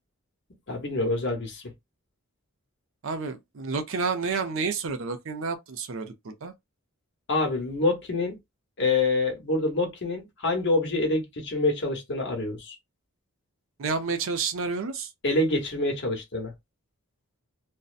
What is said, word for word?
Ya bilmiyorum, özel bir isim. Abi Loki ne, ne, neyi soruyordu? Loki'nin ne yaptığını soruyorduk burada. Abi Loki'nin eee, burada Loki'nin hangi objeyi ele geçirmeye çalıştığını arıyoruz. Ne yapmaya çalıştığını arıyoruz. Ele geçirmeye çalıştığını.